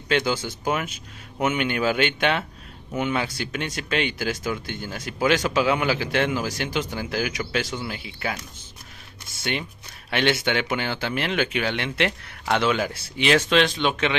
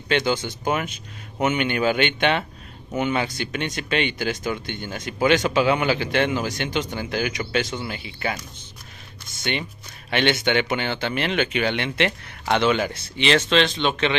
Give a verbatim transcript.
dos sponge, un mini barrita, un maxi príncipe y tres tortillinas. Y por eso pagamos la cantidad de novecientos treinta y ocho pesos mexicanos. ¿Sí? Ahí les estaré poniendo también lo equivalente a dólares. Y esto es lo que